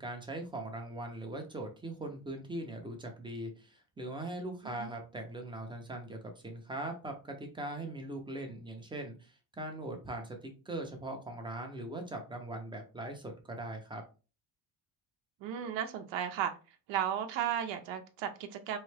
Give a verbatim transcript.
การใช้ของรางวัลหรือว่าโจทย์ที่คนพื้นที่เนี่ยรู้จักดีหรือว่าให้ลูกค้าครับแต่งเรื่องราวสั้นๆเกี่ยวกับสินค้าปรับกติกาให้มีลูกเล่นอย่างเช่นการโหวตผ่านสติกเกอร์เฉพาะของร้านหรือว่าจับรางวัลแบบไลฟ์สดก็ได้ครับ อืมน่าสนใจค่ะแล้วถ้าอยากจะจัดกิจกรรม